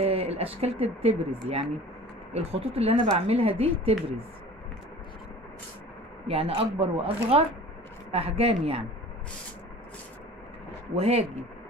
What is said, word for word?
الاشكال تبرز، يعني الخطوط اللي انا بعملها دي تبرز، يعني اكبر واصغر احجام يعني. وهاجي